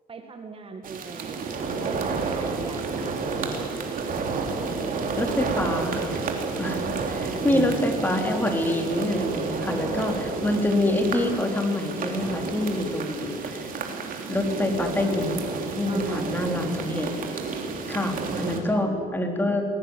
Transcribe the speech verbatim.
ไปทำงานไปเลยรถไฟฟ้ามีรถไฟฟ้าแอร์พอร์ตลิงก์ค่ะแล้วก็มันจะมีไอ้ที่เขาทำใหม่ใช่ไหมคะที่อยู่ตรงรถไฟฟ้าใต้ดินที่มันผ่านหน้าร้านเห็นค่ะอันนั้นก็อันนั้นก็